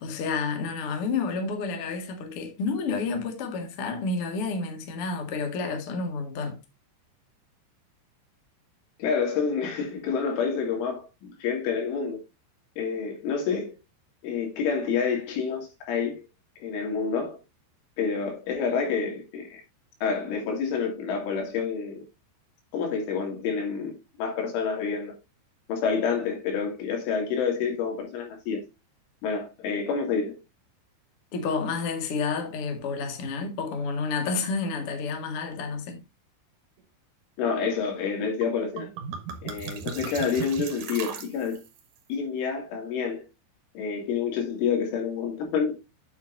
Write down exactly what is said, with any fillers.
O sea, no, no, a mí me voló un poco la cabeza porque no me lo había puesto a pensar ni lo había dimensionado, pero claro, son un montón. Claro, son, que son los países con más gente en el mundo. Eh, no sé eh, qué cantidad de chinos hay en el mundo, pero es verdad que, eh, a ver, de por sí son la población, ¿cómo se dice cuando tienen más personas viviendo? Más habitantes, pero, que- o sea, quiero decir como personas nacidas. Bueno, eh, ¿cómo se dice? Tipo, más densidad eh, poblacional o como en una tasa de natalidad más alta, no sé. No, eso, eh, densidad poblacional. Eh, entonces, claro, tiene mucho sentido. Y claro, India también eh, tiene mucho sentido que sean un montón.